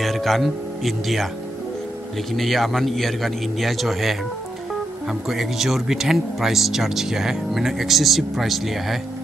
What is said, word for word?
Airgun India, लेकिन ये अमन airgun India जो है हमको एक्सोर्बिटेंट प्राइस चार्ज किया है, मैंने एक्सेसिव प्राइस लिया है।